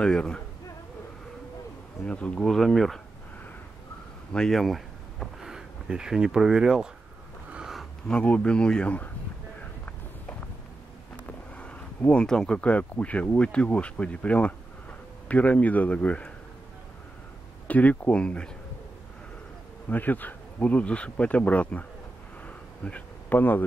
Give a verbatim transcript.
Наверное. У меня тут глазомер на ямы. Я еще не проверял на глубину ям. Вон там какая куча. Ой ты господи, прямо пирамида такой. Террикон, блядь. Значит, будут засыпать обратно. Значит, понадобится.